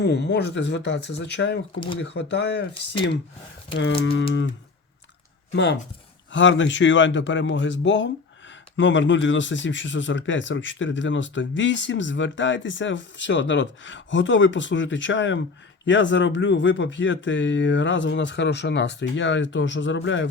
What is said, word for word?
Можете звертатися за чаєм, кому не вистачає. Всім ем, нам гарних чаювань до перемоги з Богом. Номер нуль дев'яносто сім шістсот сорок п'ять сорок чотири дев'яносто вісім. Звертайтеся. Все, народ, готовий послужити чаєм. Я зароблю, ви поп'єте, і разом у нас хороший настрій. Я того, що заробляю,